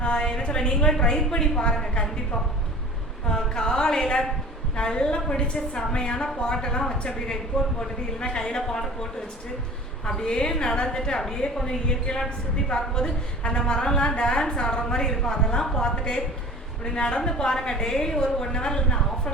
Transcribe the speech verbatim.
என்ன சொல்ல, நீங்களும் ட்ரை பண்ணி பாருங்கள் கண்டிப்பாக. காலையில் நல்லா பிடிச்ச செமையான பாட்டெல்லாம் வச்சு அப்படியே ஹெட்ஃபோன் போட்டுட்டு இல்லைன்னா கையில் பாட்டை போட்டு வச்சுட்டு அப்படியே நடந்துட்டு அப்படியே கொஞ்சம் இயற்கையெல்லாம் சுற்றி பார்க்கும்போது அந்த மரம்லாம் டான்ஸ் ஆடுற மாதிரி இருக்கும். அதெல்லாம் பார்த்துட்டு இப்படி நடந்து பாருங்கள். டெய்லி ஒரு ஒன் ஹவர் இல்லைன்னா ஆஃப்